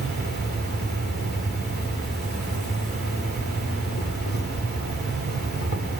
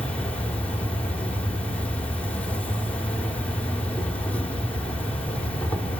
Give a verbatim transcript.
(no speech)